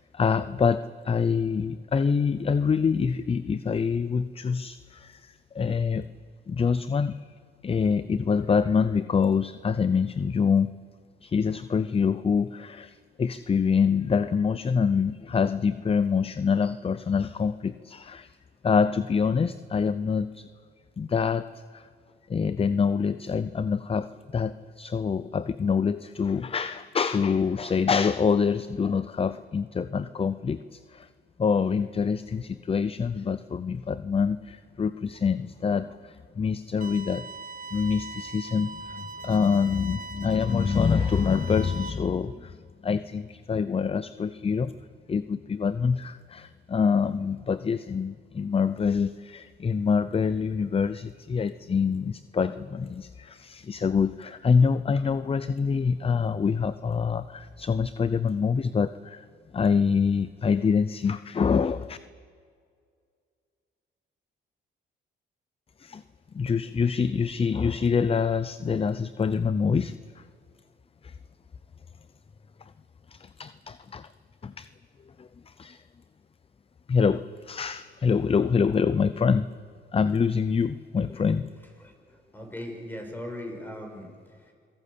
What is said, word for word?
Uh, but I, I, I really, if if I would choose uh, just one, uh, it was Batman because, as I mentioned, you, he's a superhero who experience dark emotion and has deeper emotional and personal conflicts. Uh, to be honest, I am not that uh, the knowledge. I am not have that so a big knowledge to to say that others do not have internal conflicts or interesting situations. But for me, Batman represents that mystery, that mysticism. Um, I am also a nocturnal person, so I think if I were a superhero, it would be Batman. Um, but yes, in, in Marvel, in Marvel University, I think Spider-Man is is a good. I know I know recently uh, we have uh, some Spider-Man movies, but I I didn't see. You you see you see you see the last the last Spider-Man movies. Hello, hello, hello, hello, hello, my friend. I'm losing you, my friend. Okay, yeah, sorry. Um,